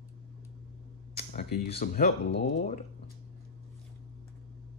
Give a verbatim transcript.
I could use some help, Lord.